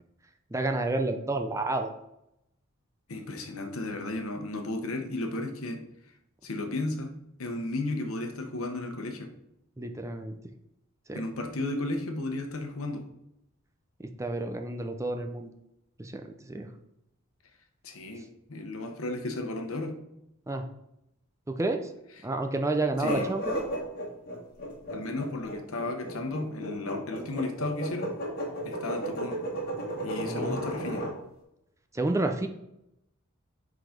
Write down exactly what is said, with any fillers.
Da ganas de verlo en todos lados. Es impresionante, de verdad, yo no, no puedo creer. Y lo peor es que, si lo piensan, es un niño que podría estar jugando en el colegio. Literalmente. Sí. En un partido de colegio podría estar jugando. Y está pero ganándolo todo en el mundo. Impresionante, sí, viejo. Sí, eh, lo más probable es que sea el Balón de Oro. Ah, ¿tú crees? Ah, aunque no haya ganado la Sí, Champions. al menos por lo que estaba cachando, el, el último listado que hicieron está en el top uno. Y segundo está Rafinha. Segundo Rafi.